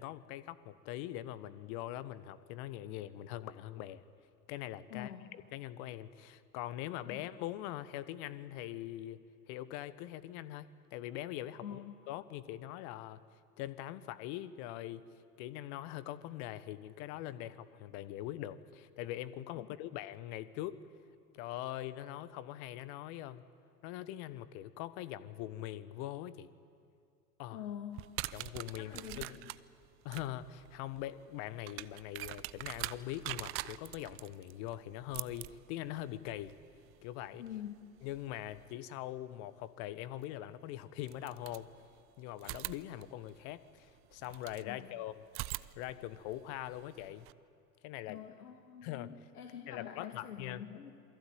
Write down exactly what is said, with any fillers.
có một cái góc một tí để mà mình vô đó mình học cho nó nhẹ nhàng, mình hơn bạn hơn bè. Cái này là cái ừ. cá nhân của em. Còn nếu mà bé muốn theo tiếng Anh thì thì ok, cứ theo tiếng Anh thôi. Tại vì bé bây giờ bé học ừ. tốt, như chị nói là trên tám phẩy, rồi kỹ năng nói hơi có vấn đề thì những cái đó lên đại học hoàn toàn giải quyết được. Tại vì em cũng có một cái đứa bạn ngày trước, trời ơi nó nói không có hay, nó nói nó nói tiếng Anh mà kiểu có cái giọng vùng miền vô á chị. Ờ ừ. giọng vùng miền À, không bạn này bạn này tỉnh nào em không biết, nhưng mà kiểu có cái giọng vùng miền vô thì nó hơi tiếng Anh nó hơi bị kỳ kiểu vậy. ừ. Nhưng mà chỉ sau một học kỳ, em không biết là bạn đó có đi học thêm ở đâu không, nhưng mà bạn đó biến thành một con người khác. Xong rồi ra trường ra trường thủ khoa luôn á chị. Cái này là cái này là có thật nha.